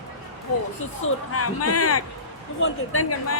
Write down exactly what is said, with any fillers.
โหสุดๆค่ะมากทุกคนตื่นเต้นกันมาก